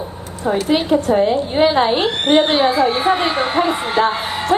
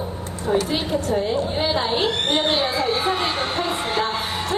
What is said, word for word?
저희 드림캐쳐의 유 앤 아이 들려드리면서 인사드리도록 하겠습니다.